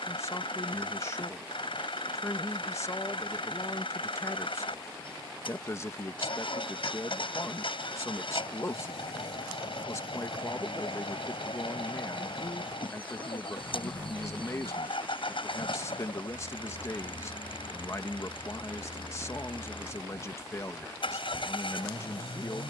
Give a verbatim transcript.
and softly near the shore. Turning, he saw that it belonged to the tattered sailor, kept as if he expected to tread upon some explosive. It was quite probable they would hit the wrong man, who, after he had recovered from his amazement, would perhaps spend the rest of his days in writing replies to the songs of his alleged failures on an imagined field